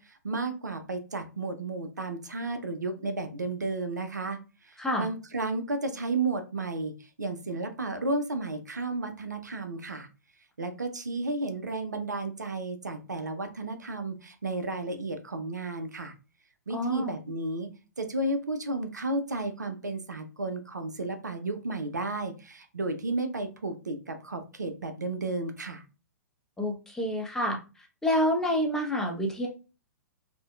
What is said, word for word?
มากกว่าไปจัดหมวดหมู่ตามชาติหรือยุคในแบบเดิมๆนะคะค่ะบางครั้งก็จะใช้หมวดใหม่อย่างศิลปะร่วมสมัยข้ามวัฒนธรรมค่ะและก็ชี้ให้เห็นแรงบันดาลใจจากแต่ละวัฒนธรรมในรายละเอียดของงานค่ะวิอ๋อธีแบบนี้จะช่วยให้ผู้ชมเข้าใจความเป็นสากลของศิลปะยุคใหม่ได้โดยที่ไม่ไปผูกติดกับขอบเขตแบบเดิมๆค่ะ โอเคค่ะแล้วในมหาวิทย